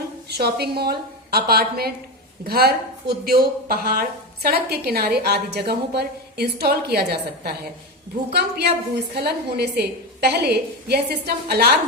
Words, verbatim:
Shopping mall, apartment, घर, उद्योग, पहाड़, सड़क के किनारे आदि जगहों पर इंस्टॉल किया जा सकता है। भूकंप या भूस्खलन होने से पहले यह सिस्टम अलार्म